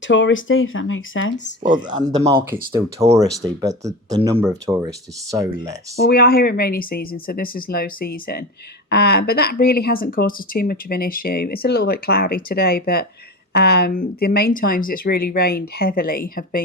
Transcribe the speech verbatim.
touristy, if that makes sense. Well, um, the market's still touristy, but the, the number of tourists is so less. Well, we are here in rainy season, so this is low season. Uh, but that really hasn't caused us too much of an issue. It's a little bit cloudy today, but um, the main times it's really rained heavily have been